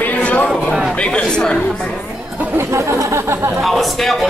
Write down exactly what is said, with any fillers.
Make good start. I'll scale.